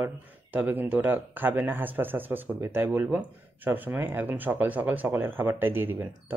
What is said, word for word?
তবে কিন্তু ওরা খাবে না, হাঁসফাঁস হাঁসফাঁস করবে। তাই বলবো সবসময় একদম সকাল সকাল সকালের খাবারটাই দিয়ে দিবেন।